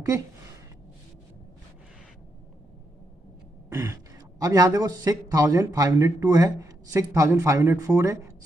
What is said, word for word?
okay, अब यहाँ देखो six thousand five hundred to है, six thousand five hundred four है,